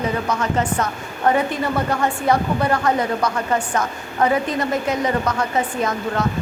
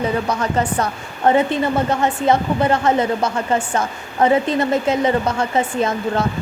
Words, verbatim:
Larbahakasa, Aratina Magahasi, Akubaraha, Larbahakasa, Aratina Mekel, Larbahakasi, Andura.